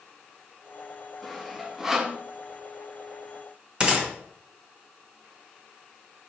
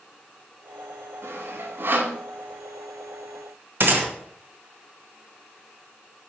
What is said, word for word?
(no speech)